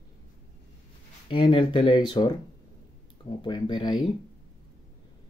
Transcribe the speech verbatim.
en el televisor, como pueden ver ahí.